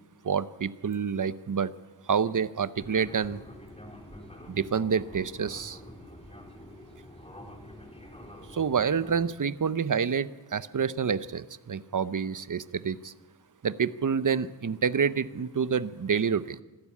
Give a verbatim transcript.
what people like, but how they articulate and defend their tastes. So viral trends frequently highlight aspirational lifestyles like hobbies, aesthetics that people then integrate it into the daily routine.